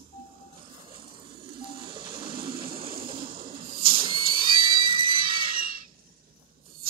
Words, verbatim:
(no speech)